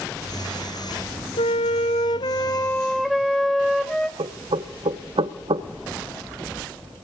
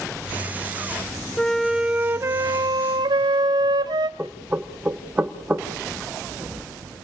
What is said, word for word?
(no speech)